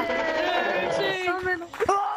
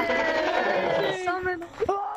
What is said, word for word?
上面